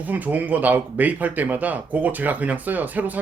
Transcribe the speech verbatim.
부품 좋은 거 나오고 매입할 때마다 그거 제가 그냥 써요. 새로 사